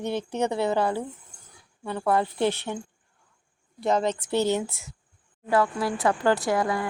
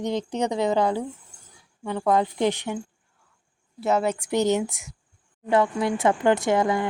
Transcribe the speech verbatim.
ఇది వ్యక్తిగత వివరాలు, మన qualification, job experience, documents upload చేయాలని